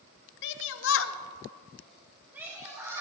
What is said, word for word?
Leave me alone!